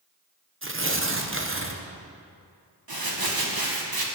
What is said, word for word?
(no speech)